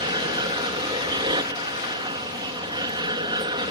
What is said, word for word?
(no speech)